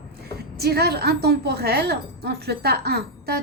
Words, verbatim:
Tirage intemporel entre le tas un, tas